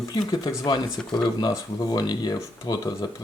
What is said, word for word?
Плівки так звані, це коли в нас в балоні є протизапальний